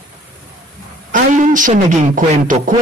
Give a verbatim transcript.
Ayon sa naging kwento